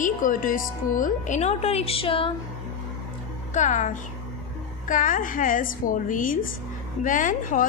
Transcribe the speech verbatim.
We go to school in auto rickshaw. Car. Car has four wheels. Van